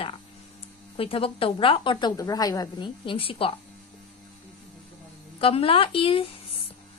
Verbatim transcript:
कोई थबक तौब्रा और तौदब्रा हायो हाइबनी यंगसिको कमला is